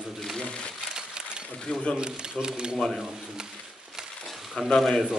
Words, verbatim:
드리고요. 어떻게 보셨는지 저도 궁금하네요. 간담회에서